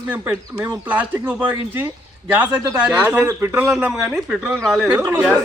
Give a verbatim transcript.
మేము మేము ప్లాస్టిక్ ను ఉపయోగించి గ్యాస్ అయితే తయారు చేస్తాం. పెట్రోల్ అన్నాం కానీ పెట్రోల్ రాలేదు.